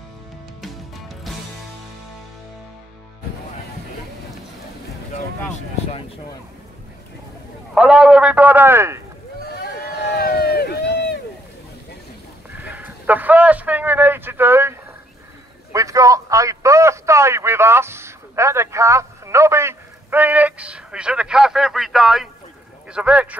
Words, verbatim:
Hello everybody! The first thing we need to do, we've got a birthday with us at the cafe. Nobby Phoenix, who's at the cafe every day, is a veteran.